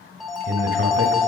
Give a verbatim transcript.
in the tropics.